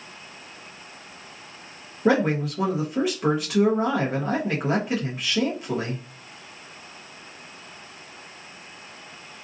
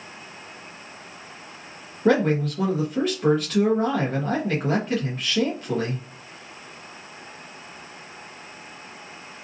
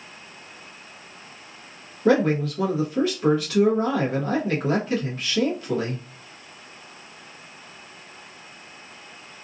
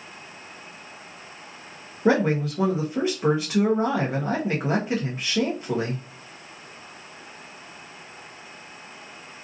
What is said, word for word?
Redwing was one of the first birds to arrive, and I've neglected him shamefully."